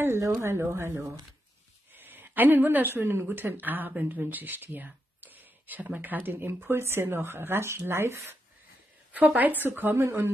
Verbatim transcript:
Hallo, hallo, hallo. Einen wunderschönen guten Abend wünsche ich dir. Ich habe mal gerade den Impuls, hier noch rasch live vorbeizukommen und